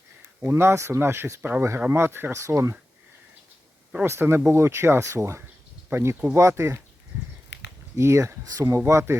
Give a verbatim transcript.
У нас, у нашій справі громад Херсон, просто не було часу панікувати і сумувати